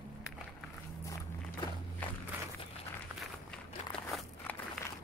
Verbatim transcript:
(no speech)